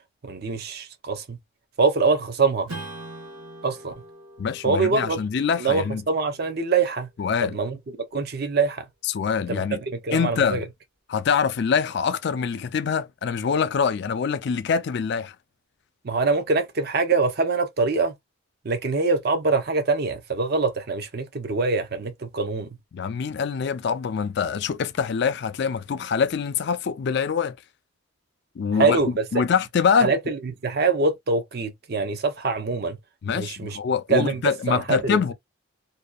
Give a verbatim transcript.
وان دي مش قسم، فهو في الاول خصمها اصلا. ماشي، فهو ما هي دي بيبرر عشان دي اللائحة لو يعني. خصمها عشان دي اللائحه. طب سؤال ما ممكن ما تكونش دي اللائحه، انت سؤال يعني بتترجم الكلام على انت مزاجك. هتعرف اللائحة اكتر من اللي كاتبها؟ انا مش بقول لك رأيي، انا بقول لك اللي كاتب اللائحة. ما هو انا ممكن اكتب حاجه وافهمها انا بطريقه، لكن هي بتعبر عن حاجه تانية، فده غلط. احنا مش بنكتب روايه، احنا بنكتب قانون. يا عم مين قال ان هي بتعبر؟ ما انت شو افتح اللائحة هتلاقي مكتوب حالات الانسحاب فوق بالعنوان و... حلو، بس وتحت بقى. حالات الانسحاب والتوقيت يعني صفحه عموما، مش ماشي، ما مش هو بتتكلم وبت... بس ما عن حالات بترتبهم. الانسحاب.